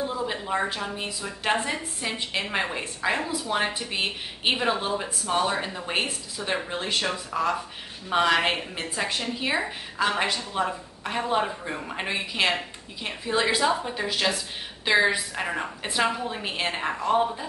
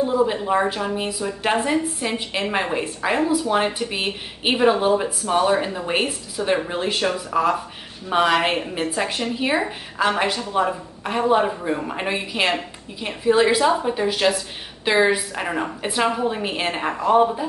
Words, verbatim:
a little bit large on me, so it doesn't cinch in my waist. I almost want it to be even a little bit smaller in the waist so that it really shows off my midsection here. Um, I just have a lot of I have a lot of room. I know you can't you can't feel it yourself, but there's just there's I don't know, it's not holding me in at all, but that's